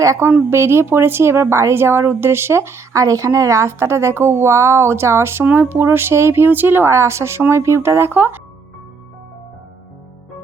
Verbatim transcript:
এখন বেরিয়ে পড়েছি এবার বাড়ি যাওয়ার উদ্দেশ্যে। আর এখানে রাস্তাটা দেখো, ওয়াও, যাওয়ার সময় পুরো সেই ভিউ ছিল আর আসার সময় ভিউটা দেখো।